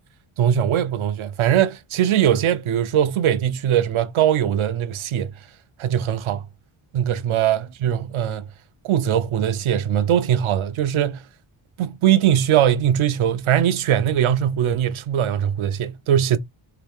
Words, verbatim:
懂选，我也不懂选。反正其实有些，比如说苏北地区的什么高邮的那个蟹，它就很好。那个什么，就是呃，固泽湖的蟹什么都挺好的，就是不不一定需要一定追求。反正你选那个阳澄湖的，你也吃不到阳澄湖的蟹，都是蟹。